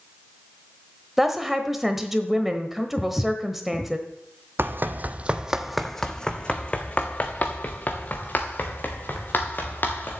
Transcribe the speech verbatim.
Thus a high percentage of women in comfortable circumstances